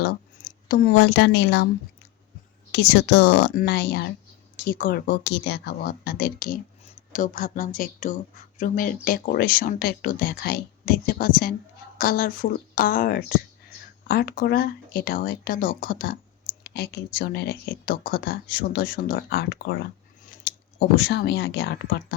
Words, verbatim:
তো মোবাইলটা নিলাম, কিছু তো নাই, আর কি করব, কি দেখাবো আপনাদেরকে। তো ভাবলাম যে একটু রুমের ডেকোরেশনটা একটু দেখাই। দেখতে পাচ্ছেন কালারফুল আর্ট আর্ট করা, এটাও একটা দক্ষতা, এক একজনের এক এক দক্ষতা, সুন্দর সুন্দর আর্ট করা। অবশ্য আমি আগে আর্ট পারতাম।